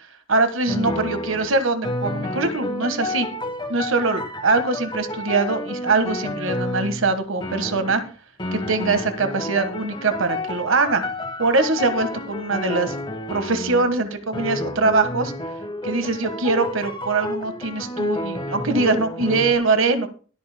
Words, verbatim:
Ahora tú dices, no, pero yo quiero ser, ¿dónde pongo mi currículum? No es así. No es solo algo siempre estudiado y algo siempre le han analizado como persona que tenga esa capacidad única para que lo haga. Por eso se ha vuelto con una de las profesiones, entre comillas, o trabajos que dices yo quiero, pero por algo no tienes tú, y aunque digas no, iré, lo haré, no,